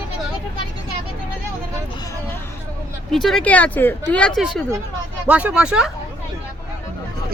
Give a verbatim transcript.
পিছনে কে আছে? তুই আছিস শুধু? বসো বসো।